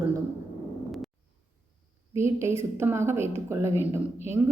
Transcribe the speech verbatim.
வேண்டும். வீட்டை சுத்தமாக வைத்துக்கொள்ள வேண்டும். எங்கு